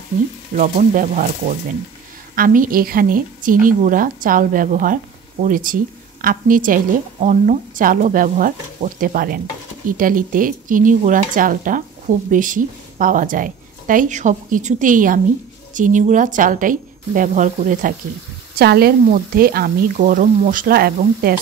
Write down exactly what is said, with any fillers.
আপনি লবণ ব্যবহার করবেন। আমি এখানে চিনি গুঁড়া চাল ব্যবহার করেছি, আপনি চাইলে অন্য চালও ব্যবহার করতে পারেন। ইটালিতে চিনি গুঁড়া চালটা খুব বেশি পাওয়া যায়, তাই সব কিছুতেই আমি চিনি গুঁড়া চালটাই ব্যবহার করে থাকি। চালের মধ্যে আমি গরম মশলা এবং তেজ